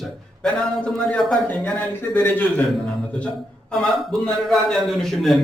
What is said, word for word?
Ben anlatımları yaparken genellikle derece üzerinden anlatacağım. Ama bunları radyan dönüşümlerini